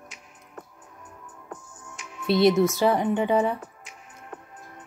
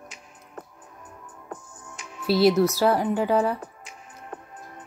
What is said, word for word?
फिर ये दूसरा अंडा डाला,